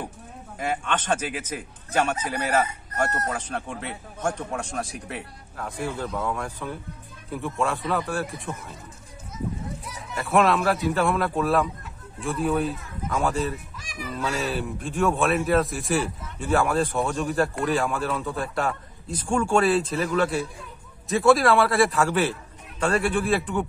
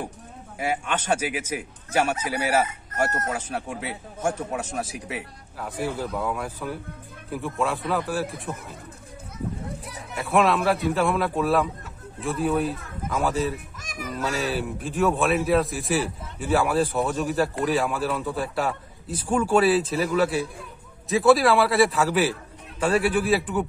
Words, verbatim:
আশা জেগেছে যে আমার ছেলেমেয়েরা হয়তো পড়াশোনা করবে, হয়তো পড়াশোনা শিখবে। আছে ওদের বাবা মায়ের সঙ্গে, কিন্তু পড়াশোনা তাদের কিছু হয় না। এখন আমরা চিন্তা ভাবনা করলাম যদি ওই আমাদের মানে ভিডিও ভলেন্টিয়ার্স এসে যদি আমাদের সহযোগিতা করে আমাদের অন্তত একটা স্কুল করে এই ছেলেগুলোকে যে কদিন আমার কাছে থাকবে তাদেরকে যদি একটু